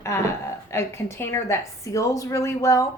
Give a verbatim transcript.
uh, a container that seals really well.